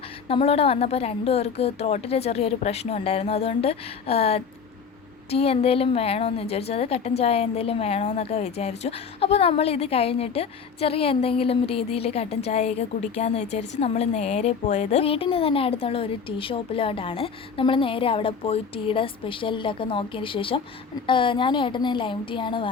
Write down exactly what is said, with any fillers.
നമ്മളോട് വന്നപ്പോൾ രണ്ടുപേർക്ക് ത്രോട്ടിൽ ചെറിയൊരു പ്രശ്നം ഉണ്ടായിരുന്നു. അതുകൊണ്ട് ടീ എന്തെങ്കിലും വേണമെന്ന് വിചാരിച്ചു, അത് കട്ടൻ ചായ എന്തെങ്കിലും വേണമെന്നൊക്കെ വിചാരിച്ചു. അപ്പോൾ നമ്മൾ ഇത് കഴിഞ്ഞിട്ട് ചെറിയ എന്തെങ്കിലും രീതിയിൽ കട്ടൻ ചായയൊക്കെ കുടിക്കാമെന്ന് വിചാരിച്ച് നമ്മൾ നേരെ പോയത് വീട്ടിന് തന്നെ അടുത്തുള്ള ഒരു ടീ ഷോപ്പിലോട്ടാണ്. നമ്മൾ നേരെ അവിടെ പോയി ടീയുടെ സ്പെഷ്യലിലൊക്കെ നോക്കിയതിന് ശേഷം ഞാനും ഏട്ടന് ലൈം ടീ ആണ്